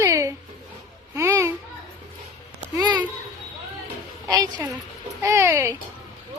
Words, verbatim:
হ্যাঁ হ্যাঁ এই শোনা এই